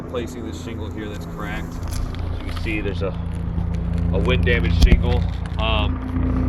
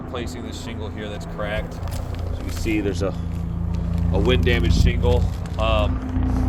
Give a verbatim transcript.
replacing this shingle here that's cracked. You can see there's a, a wind damaged shingle. Um,